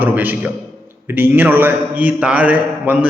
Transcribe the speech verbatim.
ഉപേക്ഷിക്കുക. പിന്നെ ഇങ്ങനെയുള്ള ഈ താഴെ വന്ന്